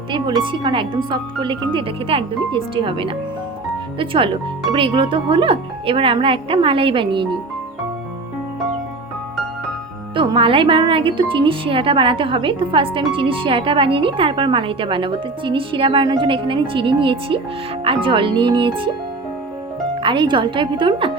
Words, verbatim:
তাই বলেছি, কারণ একদম সফট করলে কিন্তু এটা খেতে একদমই টেস্টি হবে না। তো চলো এবার এগুলো তো হলো, এবার আমরা একটা মালাই বানিয়ে নিই। তো মালাই বানানোর আগে তো চিনির শিরাটা বানাতে হবে। তো ফার্স্ট আমি চিনির শিরাটা বানিয়ে নিই, তারপর মালাইটা বানাবো। তো চিনির শিরা বানানোর জন্য এখানে আমি চিনি নিয়েছি আর জল নিয়ে নিয়েছি। আর এই জলটার ভিতর না